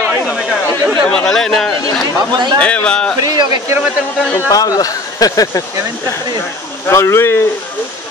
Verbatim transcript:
Con Magdalena. Eva. Frío, que quiero meter un con Pablo. Que me entra frío. Con Luis.